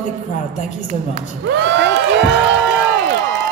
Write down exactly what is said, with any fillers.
Big crowd, thank you so much. Thank you.